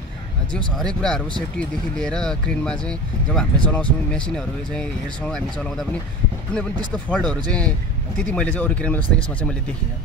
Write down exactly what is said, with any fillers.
जे हरेक कुराहरू सेफ्टीदेखि लिएर क्रेनमा चाहिँ जब हामीले चलाउँछौँ मेसिनहरू चाहिँ हेर्छौँ हामी चलाउँदा पनि कुनै पनि त्यस्तो फल्टहरू चाहिँ त्यति मैले चाहिँ अरू क्रेनमा जस्तो यसमा चाहिँ मैले देखिनँ।